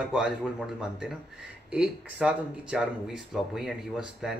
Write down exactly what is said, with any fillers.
को आज role model मानते हैं ना, एक साथ उनकी चार मूवीज फ्लॉप हुई एंड ही वाज प्लानिंग